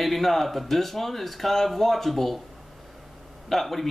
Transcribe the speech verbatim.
Maybe not, but this one is kind of watchable. Not, what do you mean?